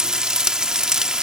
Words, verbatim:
(no speech)